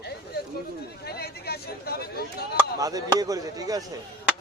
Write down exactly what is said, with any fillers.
মাঝে বিয়ে করেছে, ঠিক আছে।